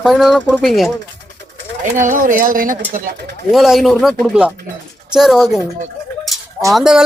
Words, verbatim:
ஃபைனல்லாம் கொடுப்பீங்க? ஃபைனல்லாம் ஒரு ஏழரைனா கொடுத்துடலாம். ஏழு ஐநூறுனா கொடுக்கலாம். சரி ஓகேங்க. அந்த